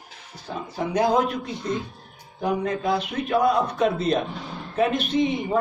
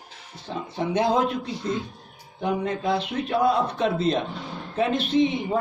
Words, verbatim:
संध्या हो चुकी थी तो हमने कहा स्विच ऑफ कर दिया। Can you see